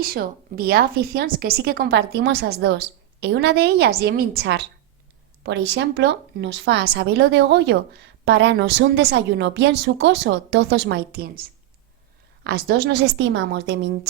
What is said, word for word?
Iso, vía aficións que sí que compartimos as dos, e unha de ellas ye minchar. Por exemplo, nos fa a sabelo de Goyo para nos un desayuno bien sucoso todos os maitins. As dos nos estimamos de minchar